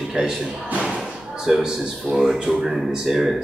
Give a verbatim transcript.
education services for children in this area.